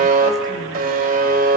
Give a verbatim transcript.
Hasta luego.